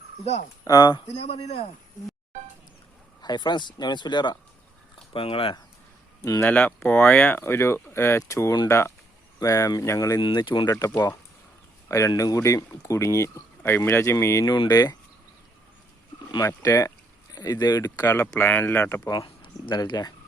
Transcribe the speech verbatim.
Hi friends, ഞാൻ സുലേറ. അപ്പോൾ ഞങ്ങളെ ഇന്നലെ പോയ ഒരു ചൂണ്ട ഞങ്ങൾ ഇന്ന് ചൂണ്ടിട്ടപ്പോൾ രണ്ടും കൂടി കുടുങ്ങി. അഴിമിലാച്ച മീനും ഉണ്ട്, മറ്റേ ഇത് എടുക്കാനുള്ള പ്ലാനിലാട്ടപ്പോൾ ഇതല്ലേ